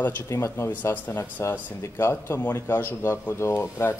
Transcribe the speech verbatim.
Sada ćete imati novi sastanak sa sindikatom. Oni kažu da ako do kraja